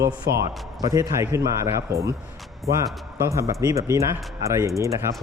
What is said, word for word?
ตัว Ford ประเทศไทยขึ้นมานะครับผมว่าต้องทำแบบนี้แบบนี้นะอะไรอย่างนี้นะครับ